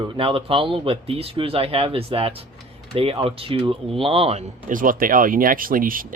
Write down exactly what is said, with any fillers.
Now the problem with these screws I have is that they are too long, is what they are. You actually need